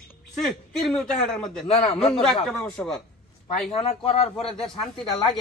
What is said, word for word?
কৃমি উঠে হেডের মধ্যে না না মন রাখতে ব্যবস্থা কর পায়খানা করার পরে যে শান্তিটা লাগে